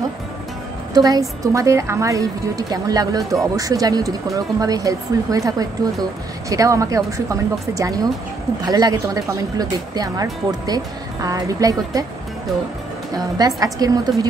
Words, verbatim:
তো গাইস, তোমাদের আমার এই ভিডিওটি কেমন লাগলো তো অবশ্যই জানিও। যদি কোনো রকমভাবে হেল্পফুল হয়ে থাকো একটু, তো সেটাও আমাকে অবশ্যই কমেন্ট বক্সে জানিও। খুব ভালো লাগে তোমাদের কমেন্টগুলো দেখতে, আমার পড়তে আর রিপ্লাই করতে। তো ব্যাস, আজকের মতো ভিডিও